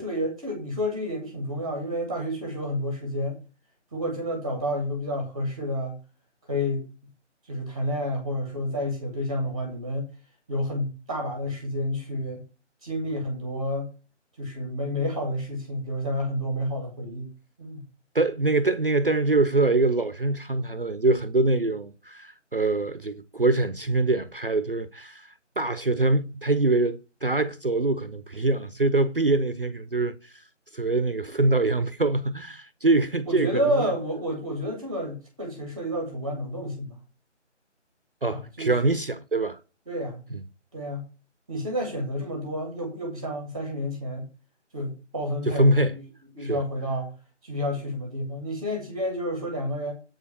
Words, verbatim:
这个也，这个你说这一点挺重要，因为大学确实有很多时间，如果真的找到一个比较合适的，可以就是谈恋爱或者说在一起的对象的话，你们有很大把的时间去经历很多就是美美好的事情，留下来很多美好的回忆。嗯，但那个但那个但是这就说到一个老生常谈的问题，就是很多那种呃这个国产青春电影拍的，就是大学它它意味着大家走的路可能不一样，所以到毕业那天可能就是所谓的那个分道扬镳。这个我觉得我我我觉得这个这个其实涉及到主观能动性吧。哦，只要你想，对吧？对呀，嗯，对呀，你现在选择这么多，又又不像三十年前就包分就分配，必须要回到具体要去什么地方。你现在即便就是说两个人